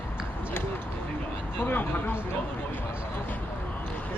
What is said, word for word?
서로 형 가벼운 거?